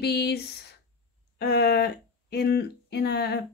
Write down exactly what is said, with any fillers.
chickpeas uh, in in a